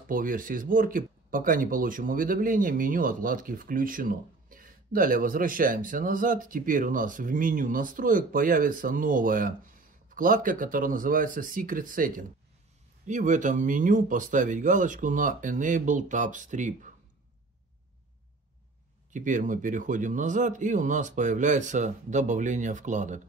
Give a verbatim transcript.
по версии сборки. Пока не получим уведомления, меню отладки включено. Далее возвращаемся назад. Теперь у нас в меню настроек появится новая вкладка, которая называется Secret Setting. И в этом меню поставить галочку на Enable Tab Strip. Теперь мы переходим назад, и у нас появляется добавление вкладок.